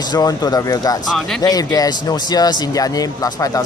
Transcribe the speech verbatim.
zone to the rear guards. Uh, then, then if, if there's no Sears in their name, plus five thousand.